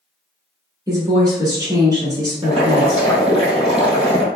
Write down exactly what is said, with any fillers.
His voice was changed as he spoke next.